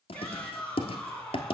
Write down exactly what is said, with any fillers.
(no speech)